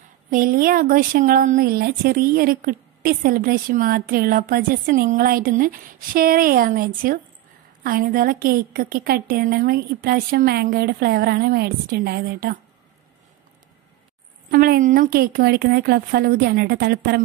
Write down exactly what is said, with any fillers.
വലിയ ആഘോഷങ്ങളൊന്നുമില്ല, ചെറിയൊരു കുട്ടി സെലിബ്രേഷൻ മാത്രമേ ഉള്ളൂ. അപ്പോൾ ജസ്റ്റ് നിങ്ങളായിട്ടൊന്ന് ഷെയർ ചെയ്യാമെന്ന് വെച്ചു. അങ്ങനെ ഇതുപോലെ കേക്കൊക്കെ കട്ട് ചെയ്തിട്ടുണ്ടെങ്കിൽ ഇപ്രാവശ്യം മാംഗോയുടെ ഫ്ലേവറാണ് മേടിച്ചിട്ടുണ്ടായത് കേട്ടോ. നമ്മളെന്നും കേക്ക് മേടിക്കുന്നത് ക്ലബ് ഫലൂദയാണ് കേട്ടോ, തളിപ്പറമ്പ്